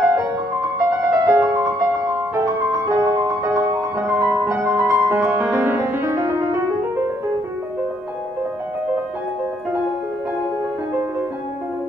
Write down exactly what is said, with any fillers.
(no speech)